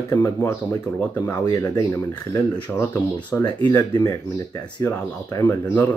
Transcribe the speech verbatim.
كم مجموعة الميكروبات المعوية لدينا من خلال الإشارات المرسلة إلى الدماغ من التأثير على الأطعمة اللي نرغب